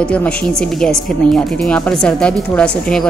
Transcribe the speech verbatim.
होती और मशीन से भी गैस फिर नहीं आती। तो यहाँ पर ज़रदा भी थोड़ा सा जो है वो